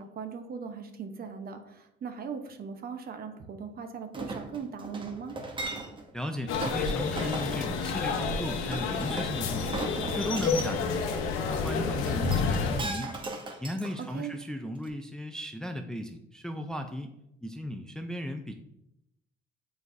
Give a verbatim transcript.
观众互动还是挺自然的。那还有什么方式啊，让普通话下的故事更打动人吗？了解，可以尝试用这种系列操作，还有连续性的故事，这都能打动观众的共鸣。你还可以尝试去融入一些时代的背景、社会话题以及你身边人比